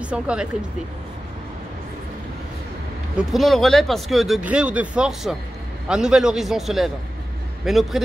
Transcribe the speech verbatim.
puisse encore être évité. Nous prenons le relais parce que de gré ou de force, un nouvel horizon se lève. Mais nos prédécesseurs